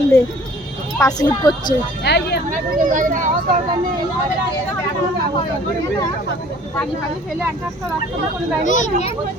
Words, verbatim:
পা স্লিপ করছে।